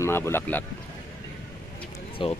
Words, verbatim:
mga bulaklak. So